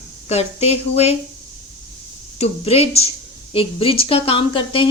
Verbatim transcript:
करते हुए, to bridge, एक ब्रिज का काम करते हैं।